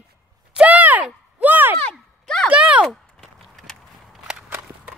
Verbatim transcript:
two, one, go! Go!